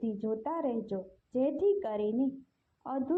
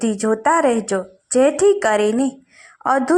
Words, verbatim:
જોતા રહેજો, જેથી કરીને અધૂરા